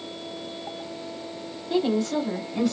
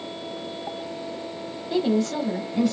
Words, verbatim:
Leaving the silver and